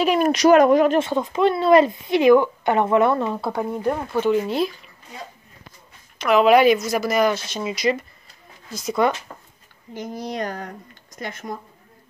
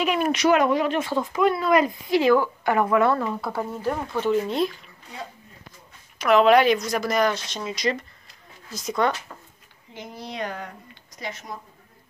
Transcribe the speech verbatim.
Gaming Show. Alors aujourd'hui on se retrouve pour une nouvelle vidéo. Alors voilà, on est en compagnie de mon pote Lenny. Yeah. Alors voilà, allez vous abonner à sa chaîne YouTube. Dis c'est quoi? Lenny euh, slash moi.